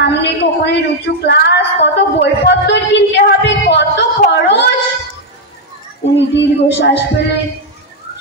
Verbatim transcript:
সামনে খোকনের উঁচু ক্লাস, কত বইপত্র কিনতে হবে, কত খরচ। উনি দীর্ঘশ্বাস ফেলে